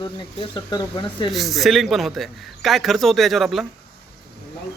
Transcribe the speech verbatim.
सत्तर रुपये selling selling पण होते. काय खर्च होतो याच्यावर आपला?